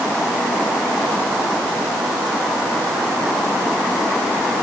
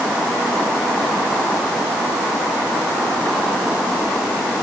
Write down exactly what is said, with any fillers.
(no speech)